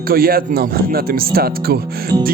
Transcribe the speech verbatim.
Tylko jedną na tym statku.